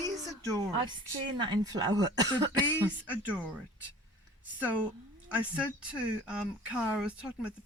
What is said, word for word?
bees adore it. I've seen that in flower. The bees adore it. So I said to um, Cara, I was talking about the